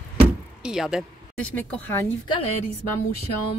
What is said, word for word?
i jadę. Jesteśmy, kochani, w galerii z mamusią.